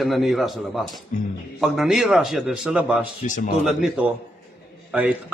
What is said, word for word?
nanira sa labas. Mm. Pag nanira siya sa labas, tulad nito, ay